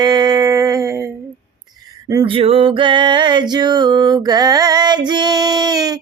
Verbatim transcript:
जुग जुग जी